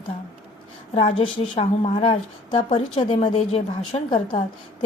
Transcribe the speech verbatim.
होता. राजश्री शाहू महाराज त्या परिषदेमध्ये जे भाषण करतात